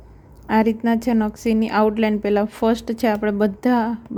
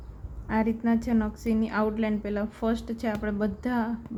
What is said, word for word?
આ રીતના છે નકશીની આઉટલાઇન. પહેલાં ફર્સ્ટ છે આપણે બધા